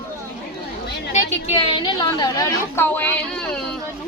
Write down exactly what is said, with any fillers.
นี่เกี่ยวๆนี่ลองเดี๋ยวลูกเกาเอง